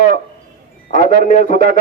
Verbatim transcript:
आदरणीय सुधाकर